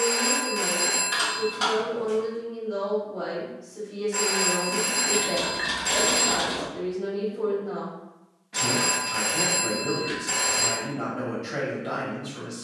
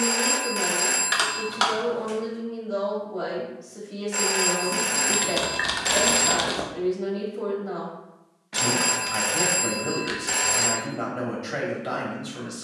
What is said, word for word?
Portugal only living in the way, Sofia said no, okay. There is no need for it now. I can't play pillagers, and I do not know a tray of diamonds from a